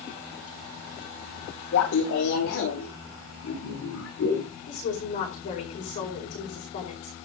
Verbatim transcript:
This was not very consoling to Missus Bennet.